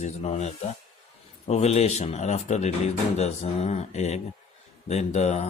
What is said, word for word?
is known as the ovulation, or after releasing the egg, then the